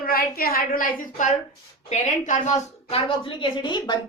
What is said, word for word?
chloride के hydrolysis पर parent carboxylic acid ही बनता